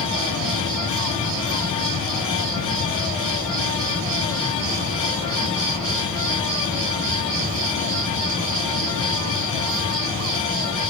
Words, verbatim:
(no speech)